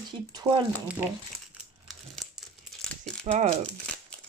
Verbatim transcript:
petites toiles, donc bon, c'est pas... Euh,